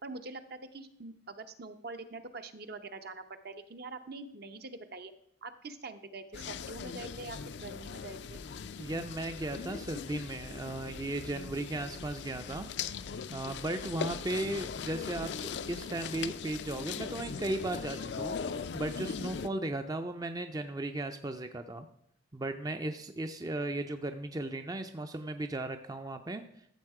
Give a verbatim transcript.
पर मुझे लगता था कि अगर स्नोफॉल देखना है तो कश्मीर वगैरह जाना पड़ता है, लेकिन यार आपने एक नई जगह बताई है। आप किस टाइम पे गए थे, सर्दियों में गए थे या फिर गर्मी में गए थे? यार मैं गया था सर्दी में, आ, ये जनवरी के आसपास गया था, बट वहाँ पे जैसे आप किस टाइम भी पे जाओगे, मैं तो वहीं कई बार जा चुका हूँ, बट जो स्नोफॉल देखा था वो मैंने जनवरी के आसपास देखा था। बट मैं इस इस ये जो गर्मी चल रही है ना, इस मौसम में भी जा रखा हूँ वहाँ पे,